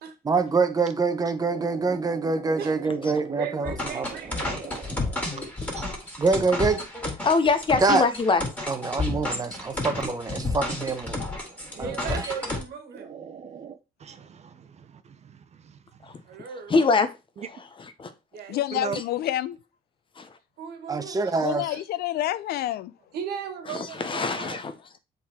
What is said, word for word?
My great great great great great great great great great great great great great grandparents. Great great great. Oh yes yes he left he left. Oh no, I'm moving that. I'm fucking moving it. It's fucking damn moving. He left. You'll never remove him. I should have. No, you should have left him. He didn't remove him.